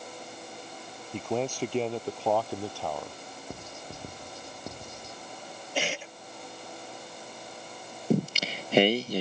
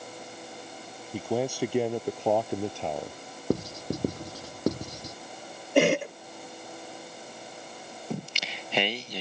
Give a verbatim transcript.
He glanced again at the clock in the tower. Hej,